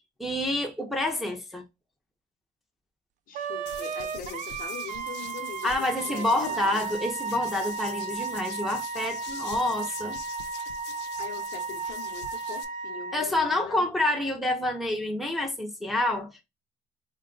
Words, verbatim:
e o Presença. Deixa eu ver. A Presença tá linda, linda, linda. Ah, mas esse bordado, esse bordado tá lindo demais. E o afeto, nossa. Ai, o afeto, ele tá muito fofinho. Eu só não compraria o Devaneio e nem o Essencial,